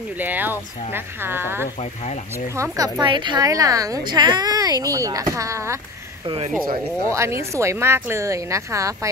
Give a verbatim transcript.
อยู่แล้วนะคะต่อด้วยไฟท้ายหลังเลยพร้อมกับไฟท้ายหลังใช่นี่นะคะโอ้โหอันนี้สวยมากเลยนะคะไฟ